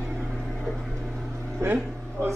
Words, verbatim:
Eh?